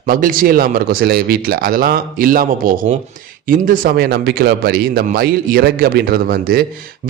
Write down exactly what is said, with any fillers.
மகிழ்ச்சியே இல்லாமல் இருக்கும் சில வீட்டில், அதெல்லாம் இல்லாமல் போகும். இந்து சமய நம்பிக்கைப்படி இந்த மயில் இறகு அப்படின்றது வந்து